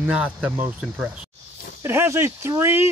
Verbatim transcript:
not the most impressed. It has a three